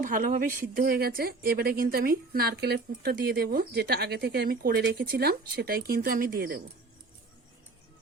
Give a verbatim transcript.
ভালোভাবে সিদ্ধ হয়ে গেছে। এবারে কিন্তু আমি নারকেলের পুরটা দিয়ে দেব, যেটা আগে থেকে আমি করে রেখেছিলাম সেটাই কিন্তু আমি দিয়ে দেব।